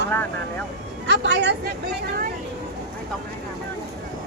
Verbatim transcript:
ข้างล่างนานแล้วอ่ะไปแล้วเซ็กไม่ใช่ไม่ต้องให้นะ